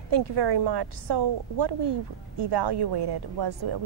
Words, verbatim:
Thank you very much. So what we evaluated was